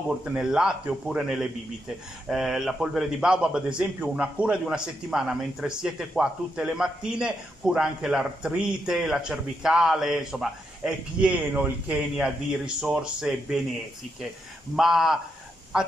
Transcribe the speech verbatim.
nel latte oppure nelle bibite. Eh, la polvere di baobab, ad esempio, una cura di una settimana, mentre siete qua tutte le mattine, cura anche l'artrite, la cervicale, insomma è pieno il Kenya di risorse benefiche, ma